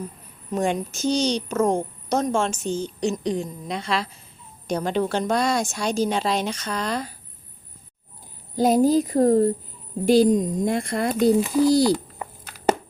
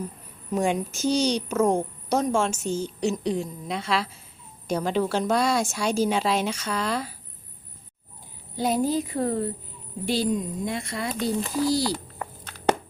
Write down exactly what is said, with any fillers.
เหมือนที่ปลูกต้นบอนสีอื่นๆนะคะเดี๋ยวมาดูกันว่าใช้ดินอะไรนะคะและนี่คือดินนะคะดินที่